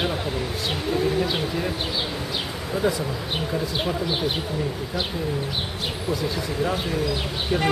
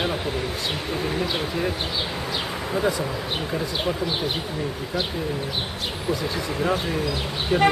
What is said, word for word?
Acolo sunt evenimente rutiere, vă dați seama, în care sunt foarte multe victime implicate, consecințe grave, pierderi